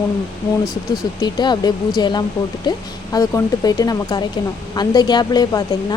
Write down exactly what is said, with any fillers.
மூணு மூணு சுற்று சுற்றிட்டு அப்படியே பூஜையெல்லாம் போட்டுட்டு அதை கொண்டு போயிட்டு நம்ம கரைக்கணும். அந்த கேப்லேயே பார்த்திங்கன்னா